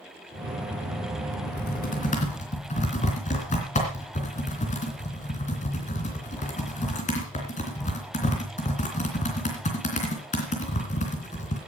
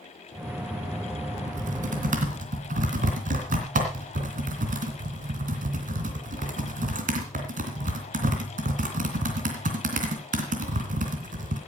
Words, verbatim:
(no speech)